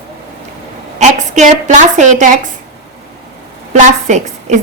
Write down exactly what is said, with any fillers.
x square plus eight x plus six is